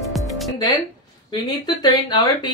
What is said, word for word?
And then we need to turn our page